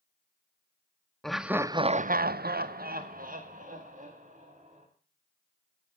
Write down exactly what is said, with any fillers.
(no speech)